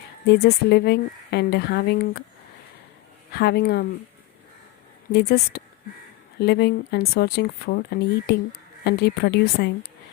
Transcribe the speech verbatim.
They're just living and having having um they just living and searching food and eating and reproducing